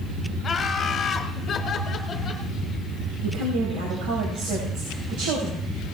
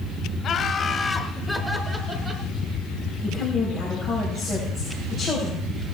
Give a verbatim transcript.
You come near me out of color disturbance. The children.